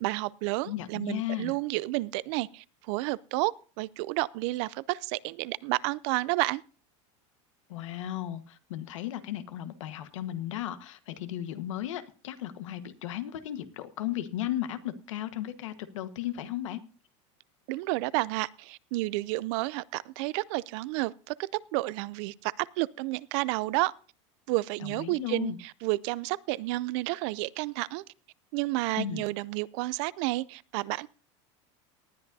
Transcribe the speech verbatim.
Bài học lớn Công là nhận mình phải nha. luôn giữ bình tĩnh này, phối hợp tốt và chủ động liên lạc với bác sĩ để đảm bảo an toàn đó bạn. Wow, mình thấy là cái này cũng là một bài học cho mình đó. Vậy thì điều dưỡng mới á, chắc là cũng hay bị choáng với cái nhịp độ công việc nhanh mà áp lực cao trong cái ca trực đầu tiên phải không bạn? Đúng rồi đó bạn ạ. Nhiều điều dưỡng mới họ cảm thấy rất là choáng ngợp với cái tốc độ làm việc và áp lực trong những ca đầu đó. Vừa phải Đồng nhớ ý quy trình, luôn. vừa chăm sóc bệnh nhân nên rất là dễ căng thẳng. Nhưng mà Ừm. nhờ đồng nghiệp quan sát này và bản